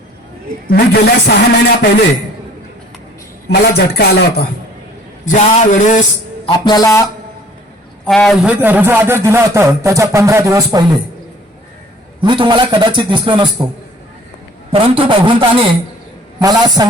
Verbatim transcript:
मी गेल्या सहा महिन्या पहिले मला झटका आला होता, ज्या वेळेस आपल्याला हे रुजू आदेश दिलं होतं त्याच्या पंधरा दिवस पहिले मी तुम्हाला कदाचित दिसलो नसतो, परंतु भगवंताने मला